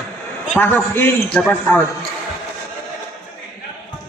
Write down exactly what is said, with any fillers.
Pasok in, labas out.